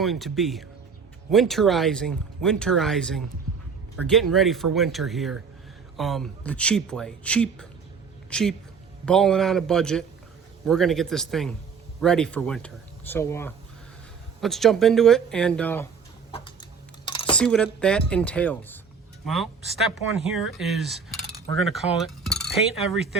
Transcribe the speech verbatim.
Going to be winterizing, winterizing, or getting ready for winter here, um, the cheap way. Cheap, cheap, balling on a budget. We're going to get this thing ready for winter. So uh, let's jump into it and uh, see what it, that entails. Well, step one here is we're going to call it paint everything.